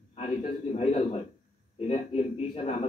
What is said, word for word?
আর এটা যদি ভাইরাল হয়, এটা এমপি হিসাবে আমার